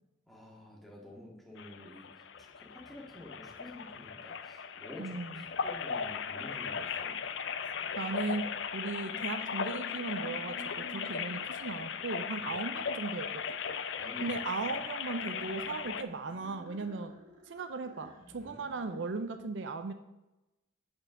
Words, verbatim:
아 내가 너무 좀 이 축하 파티 같은 걸 좀 쉽게 생각하니까 너 좀 특별한 인연이 있어? 나는 우리 대학 동기들끼리만 모여 가지고 그렇게 인원이 크진 않았고 한 아홉 명 정도였거든. 아홉 근데 명? 아홉 명만 돼도 사람이 꽤 많아. 왜냐면 생각을 해 봐. 조그마한 원룸 같은 데에 아홉 명